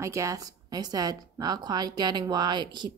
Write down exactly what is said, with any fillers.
I guess, I said, not quite getting why he